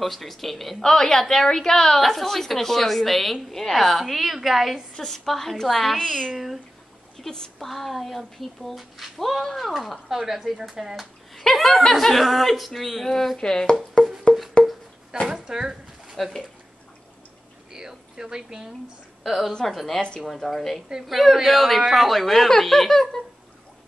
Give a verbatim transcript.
posters came in. Oh yeah, there we go. That's, That's always the coolest thing. Yeah. I see you guys. It's a spy I glass. See you. You can spy on people. Whoa! Oh, that's your head. Judge me. Okay. That was dirt. Okay. Ew, chili beans. Uh oh, those aren't the nasty ones, are they? They probably you know are. They probably will be.